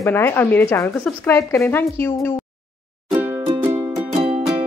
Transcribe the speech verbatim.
बनाएं और मेरे चैनल को सब्सक्राइब करें। Thank you.